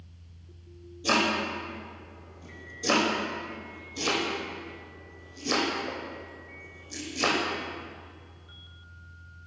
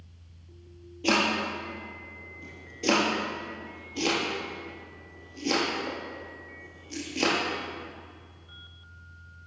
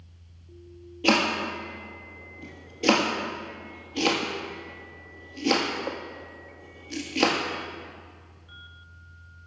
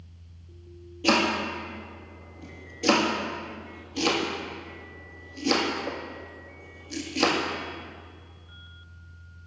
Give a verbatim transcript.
(no speech)